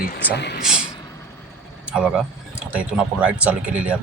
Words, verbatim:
चा हा बघा आता इथून आपण राईट चालू केलेली आहे.